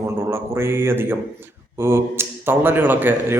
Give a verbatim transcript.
കൊണ്ടുള്ള കുറേയധികം തള്ളലുകളൊക്കെ